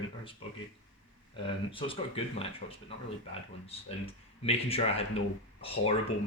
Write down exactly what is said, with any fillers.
counters buggy. Um, so it's got good matchups, but not really bad ones. And making sure I had no horrible